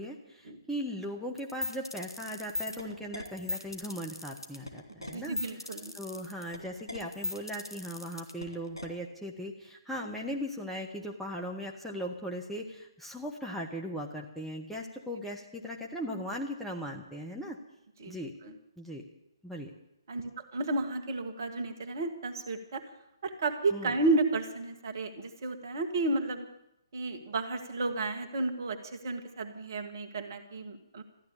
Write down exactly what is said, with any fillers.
है कि लोगों के पास जब पैसा आ जाता है तो उनके अंदर कहीं न कहीं घमंड साथ में आ जाता है, है ना? जी, बिल्कुल। तो हाँ, जैसे कि आपने बोला कि हाँ, वहाँ पे लोग बड़े अच्छे थे। हाँ, मैंने भी सुना है कि जो पहाड़ों में अक्सर लोग थोड़े-से सॉफ्ट हार्टेड हुआ करते हैं। गेस्ट को गेस्ट की तरह कहते हैं ना भगवान की तरह मानते हैं, है ना? जी, जी, बिल्कुल। जी, बोलिए। हाँ जी, तो मतलब वहाँ के लोगों का जो नेचर है ना इतना स्वीट था और काफ़ी हुँ, काइंड पर्सन है सारे। जिससे होता है ना कि मतलब कि बाहर से लोग आए हैं तो उनको अच्छे से उनके साथ बिहेव नहीं करना कि